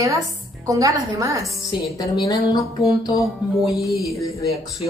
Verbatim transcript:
quedas con ganas de más. Sí, termina en unos puntos muy de, de acción.